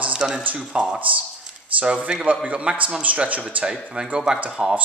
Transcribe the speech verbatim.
This is done in two parts. So if we think about, we've got maximum stretch of a tape, and then go back to half.